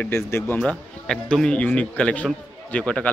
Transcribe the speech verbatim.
dress দেখবো আমরা, একদমই ইউনিক কালেকশন যে কটা